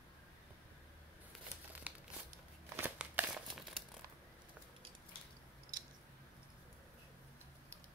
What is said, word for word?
(no speech)